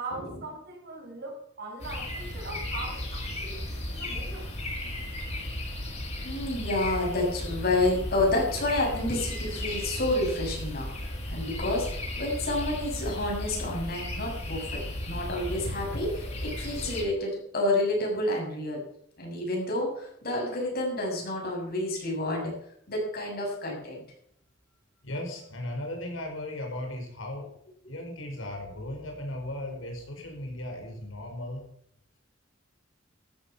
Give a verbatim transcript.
how something will look online instead of how it actually is in the moment. Mm, Yeah, that's why. Oh, that's why authenticity feels so refreshing now. And because when someone is honest online, not perfect, not always happy, it feels related, uh, relatable and real. And even though the algorithm does not always reward that kind of content. Yes, and another thing I worry about is how young kids are growing up in a world where social media is normal